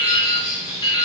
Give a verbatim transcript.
(no speech)